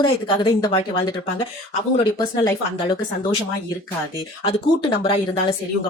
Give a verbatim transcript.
சமுதாயத்துக்காக தான் இந்த வாழ்க்கை வாழ்ந்துட்டு இருப்பாங்க. அவங்களுடைய பர்சனல் லைஃப் அந்த அளவுக்கு சந்தோஷமா இருக்காது. அது கூட்டு நம்பரா இருந்தாலும் சரி, உங்க